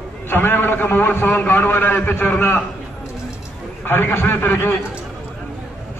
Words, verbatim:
ചമയവിളക്ക് മഹോത്സവം കാണുവാനായി എത്തിച്ചേർന്ന ഹരികൃഷ്ണനെ തിരക്കി